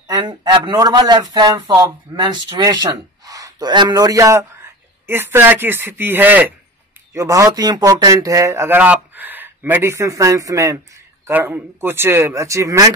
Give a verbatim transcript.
An abnormal absence of menstruation. तो amenorrhoea इस तरह की स्थिति है जो बहुत ही इम्पोर्टेंट है। अगर आप मेडिसिन साइंस में कुछ अचीवमेंट